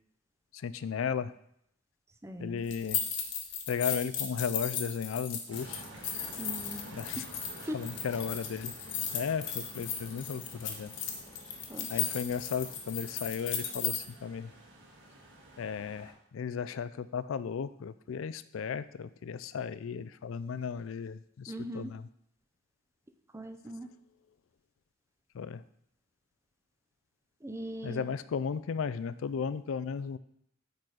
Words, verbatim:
sentinela. Sim. Ele... Pegaram ele com um relógio desenhado no pulso. Hum. Falando que era a hora dele. É, foi, foi, foi muita loucura dentro. Aí foi engraçado que quando ele saiu, ele falou assim pra mim. É, eles acharam que eu tava louco, eu fui esperto, eu queria sair. Ele falando, mas não, ele, ele surtou uhum. mesmo. Que coisa, né? Foi. E... Mas é mais comum do que imagina. Todo ano, pelo menos,